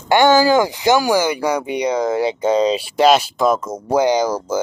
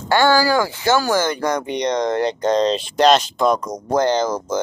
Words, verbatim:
I don't know, somewhere is gonna be a, like a splash park or whatever, but